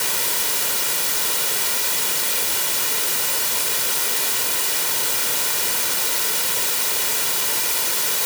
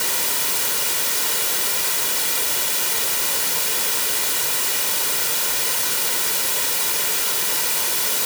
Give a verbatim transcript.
(no speech)